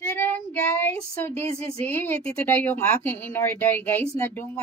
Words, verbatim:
Taran guys, so this is it. Ito na yung aking in-order guys na dumating.